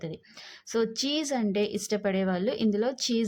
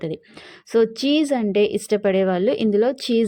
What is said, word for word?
బాగుంటుంది. So cheese అంటే ఇష్టపడే వాళ్ళు ఇందులో చీజ్